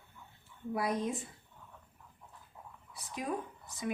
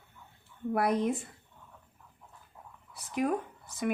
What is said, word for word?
Y is skew symmetrical.